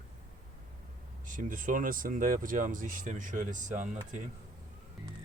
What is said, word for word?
Şimdi sonrasında yapacağımız işlemi şöyle size anlatayım.